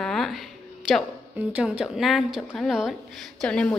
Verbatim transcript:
Đó. Chậu trồng chậu nan, chậu khá lớn. Chậu này một